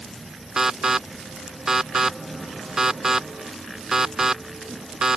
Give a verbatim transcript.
(no speech)